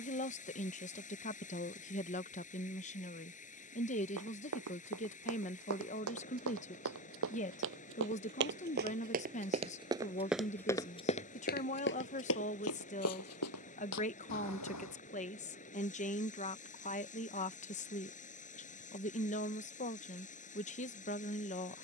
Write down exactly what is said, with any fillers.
He lost the interest of the capital he had locked up in machinery. Indeed, it was difficult to get payment for the orders completed. Yet, there was the constant drain of expenses for working the business. The turmoil of her soul was stilled. A great calm took its place, and Jane dropped quietly off to sleep. Of the enormous fortune which his brother-in-law